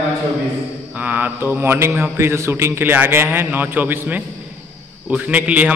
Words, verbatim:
हाँ, तो मॉर्निंग में हम फिर शूटिंग के लिए आ गए हैं नौ चौबीस में। उठने के लिए हम